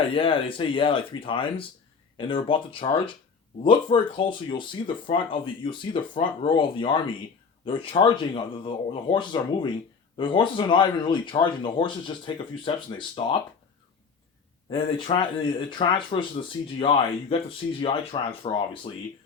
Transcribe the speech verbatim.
yeah, they say yeah like three times, and they're about to charge. Look very closely. You'll see the front of the you'll see the front row of the army. They're charging. The, the, the horses are moving. The horses are not even really charging. The horses just take a few steps and they stop. And then they tra- it transfers to the C G I. You get the C G I transfer, obviously.